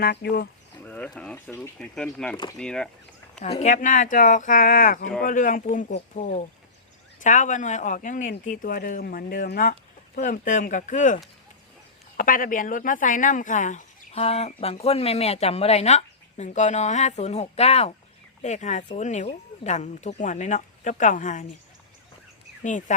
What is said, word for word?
หนักอยู่เออเอาสรุปให้เพื่อนนั่นนี่ละแคปหน้าจอค่ะของพ่อเรืองภูมิกกโพเช้าวันหน่วยออกยังเน้นที่ตัวเดิมเหมือนเดิมเนาะเพิ่มเติมก็คือเอาป้ายทะเบียนรถมาใส่น้ำค่ะถ้าบางคนแม่แม่จำบ่ได้เนาะหนึ่งกนห้าศูนย์หกเก้าเลขห้าศูนย์นิ้วดังทุกวันเลยเนาะกับเก่าหาเนี่ยนี่